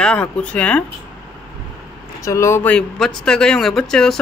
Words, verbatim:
कुछ है। चलो भाई बचते गए होंगे बच्चे तो